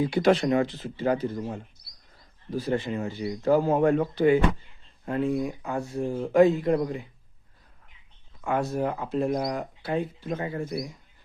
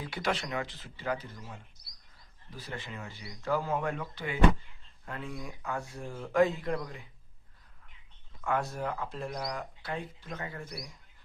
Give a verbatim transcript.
किती शनिवारची सुट्टी राहते रे तुम्हाला, दुसऱ्या शनिवारची. तेव्हा मोबाईल बघतोय आणि आज अय इकडे बघ रे, आज आपल्याला काय तुला काय करायचं आहे